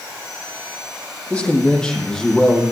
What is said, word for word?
This convention, as you well